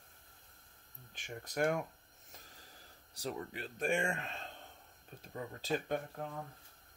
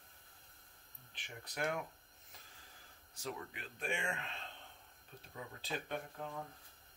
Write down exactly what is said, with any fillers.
Checks out. So we're good there. Put the rubber tip back on.